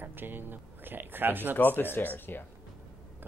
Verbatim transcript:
Crouching. Okay, crouching up, up the stairs. Just go up the stairs, yeah.